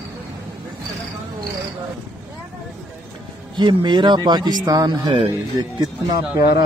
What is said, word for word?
ये मेरा पाकिस्तान है, ये कितना प्यारा